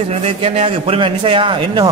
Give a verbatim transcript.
Tiene que por me ni saya,